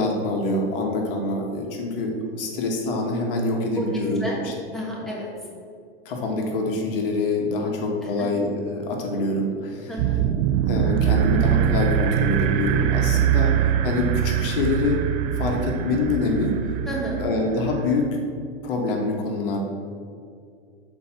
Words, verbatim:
altına alıyor anda kalma. Eee, çünkü stresli anı hemen yok Bu edebiliyorum. hisle İşte, Hı hı, evet. kafamdaki o düşünceleri daha çok Hı hı. kolay, eee, atabiliyorum. Hı hı. Eee, kendimi daha kolay kontrol edebiliyorum. Aslında, hani, küçük şeyleri fark etmenin önemi, Hı hı. eee, daha büyük problemli konular